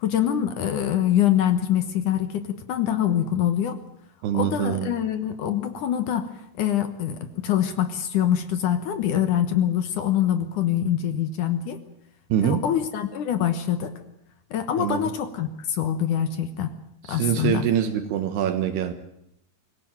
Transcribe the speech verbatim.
Hocanın e, yönlendirmesiyle hareket etmen daha uygun oluyor. O da Anladım. e, o- bu konuda e, e, çalışmak istiyormuştu zaten. Bir öğrencim olursa onunla bu konuyu inceleyeceğim diye. Hı E, hı. O yüzden öyle başladık. E, Ama bana Anladım. çok katkısı oldu gerçekten Sizin aslında. sevdiğiniz bir konu haline geldi.